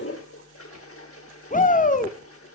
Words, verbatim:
Woo!